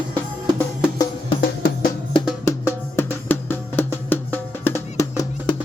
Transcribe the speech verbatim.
(no speech)